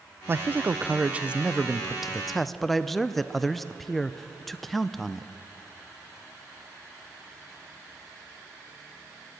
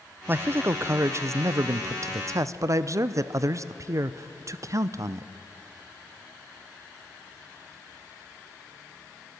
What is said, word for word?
My physical courage has never been put to the test, but I observe that others appear to count on it.